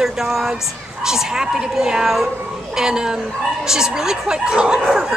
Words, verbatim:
Their dogs. She's happy to be out, and um, she's really quite calm for her.